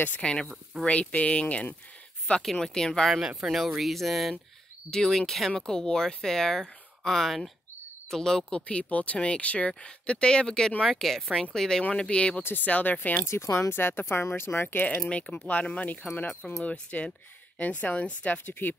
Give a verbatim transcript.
this kind of raping and fucking with the environment for no reason, doing chemical warfare on the local people to make sure that they have a good market. Frankly, they want to be able to sell their fancy plums at the farmer's market and make a lot of money coming up from Lewiston and selling stuff to people